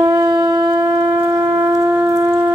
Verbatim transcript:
(no speech)